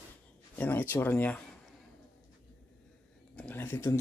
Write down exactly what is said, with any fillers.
Yan ang itsura niya. Tanggal natin itong